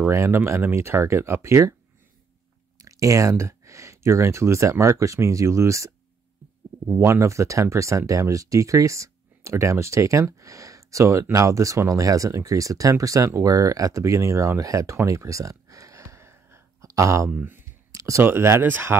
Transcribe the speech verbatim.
random enemy target up here. And you're going to lose that mark, which means you lose one of the ten percent damage decrease or damage taken. So now this one only has an increase of ten percent, where at the beginning of the round it had twenty percent. Um, so that is how